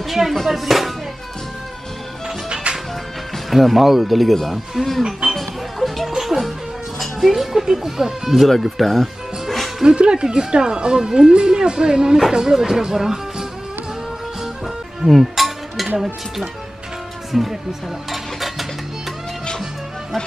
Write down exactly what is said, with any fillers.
மாவு தெளிக்கிறதா? இதெல்லாம் கிஃப்டா? மித்ராக்கு கிஃப்டா? அவ உண்மையிலே அப்புறம் என்னன்னு ஸ்டவ்ல வச்சிட போறான். ம், இதுல வச்சிக்கலாம். சீக்ரெட் மசாலா.